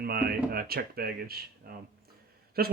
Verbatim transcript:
my uh, checked baggage. Um,